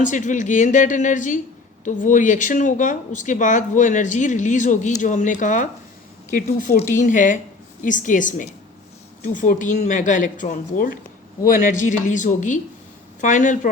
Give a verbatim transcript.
once it will gain that energy, तो वो reaction होगा, उसके बाद वो एनर्जी रिलीज़ होगी जो हमने कहा कि टू फोर्टीन है इस केस में, to fourteen mega electron volt, वो एनर्जी रिलीज़ होगी। फाइनल